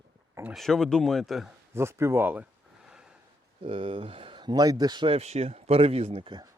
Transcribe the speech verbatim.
Що ви думаєте, заспівали? Е, найдешевші перевізники.